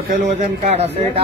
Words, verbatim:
वजन काढ असं